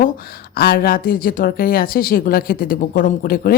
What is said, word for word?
আর রাতের যে তরকারি আছে সেগুলো খেতে দেবো গরম করে করে।